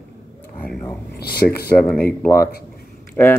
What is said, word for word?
I don't know, six, seven, eight blocks. And